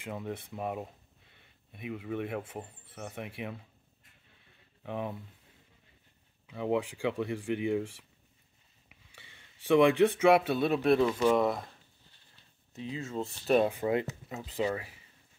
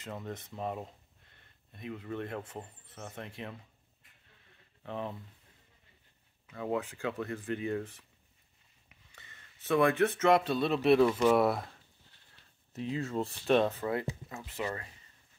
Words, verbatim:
on this model, and he was really helpful, so I thank him. Um, I watched a couple of his videos. So I just dropped a little bit of uh, the usual stuff, right? I'm sorry.